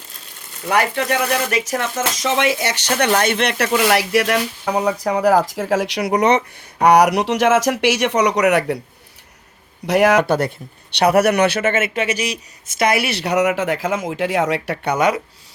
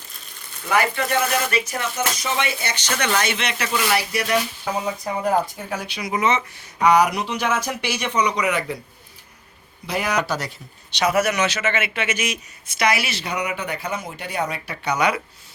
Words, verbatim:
লাইভটা যারা যারা দেখছেন আপনারা সবাই একসাথে লাইভে একটা করে লাইক দিয়ে দেন। কেমন লাগছে আমাদের আজকের কালেকশনগুলো, আর নতুন যারা আছেন পেজে ফলো করে রাখবেন। ভাইয়াটা দেখেন সাত হাজার নয়শো টাকার একটু আগে যেই স্টাইলিশ ঘাড়াটা দেখালাম ওইটারই আরও একটা কালার,